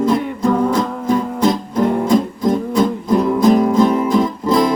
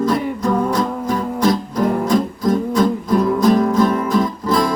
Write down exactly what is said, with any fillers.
(no speech)